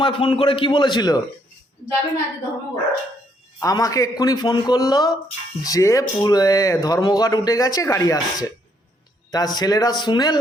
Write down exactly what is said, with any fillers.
আমায় ফোন করে কি বলেছিল? যাবে না আজ ধর্মঘট। আমাকে এক্ষুনি ফোন করলো যে ধর্মঘট উঠে গেছে, গাড়ি আসছে। তার ছেলেরা শুনে